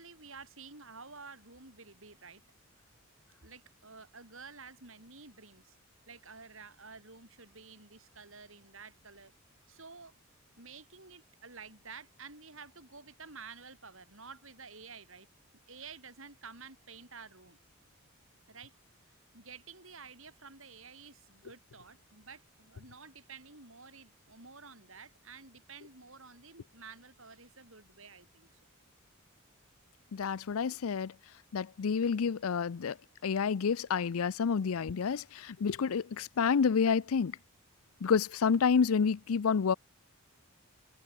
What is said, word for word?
We are seeing how our room will be, right? Like uh, a girl has many dreams, like our, ra- our room should be in this color, in that color. So making it like that, and we have to go with the manual power, not with the AI, right? AI doesn't come and paint our room, right? Getting the idea from the AI is good thought, but not depending more it, more on that, and depend more on the manual power is a good way, I think so. That's what I said. That they will give uh, the A I gives ideas, some of the ideas which could e- expand the way I think. Because sometimes when we keep on working